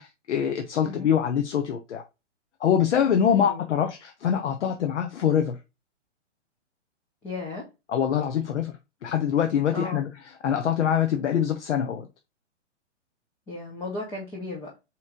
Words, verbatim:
آآ اتصلت بيه وعلّيت صوتي وبتاع، هو بسبب إن هو ما إمم. اعترفش، فأنا قطعت معاه forever. ياه! آه والله العظيم forever لحد دلوقتي، دلوقتي إحنا آه. ب أنا قطعت معاه دلوقتي بقى لي بالضبط سَنة أهوّة. ياه! الموضوع كان كبير بقى.